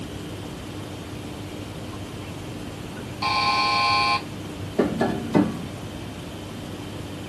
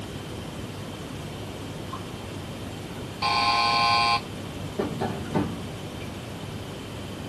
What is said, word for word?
(no speech)